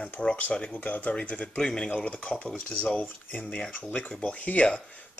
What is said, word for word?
and peroxide, it will go a very vivid blue, meaning a lot of the copper was dissolved in the actual liquid. Well, here